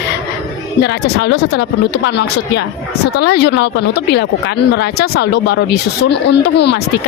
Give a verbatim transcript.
Neraca saldo setelah penutupan maksudnya. Setelah jurnal penutup dilakukan, neraca saldo baru disusun untuk memastikan